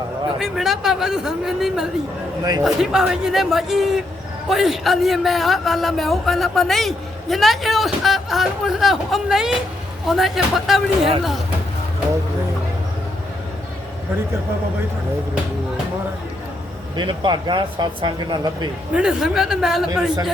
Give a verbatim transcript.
ਕਿਉਂਕਿ ਮੇਰਾ ਪਾਪਾ ਨੂੰ ਸਮਝ ਨਹੀਂ ਮਿਲਦੀ। ਅਸੀਂ ਭਾਵੇਂ ਜਿਹਨੇ ਮਰਜ਼ੀ ਕੋਈ ਅਲੀ ਮੈਂ ਆ ਵਾਲਾ ਮੈਂ ਉਹ ਵਾਲਾ ਪਰ ਨਹੀਂ ਜਿੰਨਾ ਚਿਰ ਉਸ ਦਾ ਹੁਕਮ ਨਹੀਂ ਉਹਨਾਂ ਚ ਪਤਾ ਵੀ ਨਹੀਂ ਹੈਗਾ। ਬੜੀ ਕਿਰਪਾ ਬਾਬਾ ਜੀ ਤੁਹਾਡੀ। ਬਿਨ ਭਾਗਾ ਸਤਸੰਗ ਨਾ ਲੱਭੇ। ਮੈਨੂੰ ਸੰਗਤ ਮੈਂ ਲੱਭਣੀ